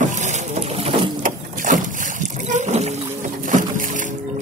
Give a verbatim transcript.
(no speech)